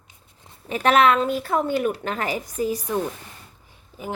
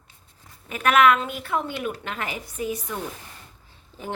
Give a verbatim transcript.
ในตารางมีเข้ามีหลุดนะคะ เอฟ ซี สูตร